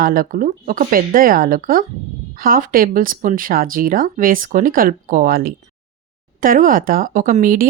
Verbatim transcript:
యాలకులు, ఒక పెద్ద యాలక, హాఫ్ టేబుల్ స్పూన్ షాజీరా వేసుకొని కలుపుకోవాలి. తరువాత ఒక మీడియం